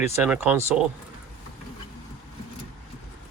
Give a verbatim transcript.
center console.